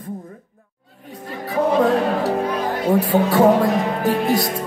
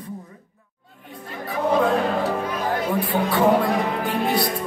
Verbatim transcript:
Und vollkommen ist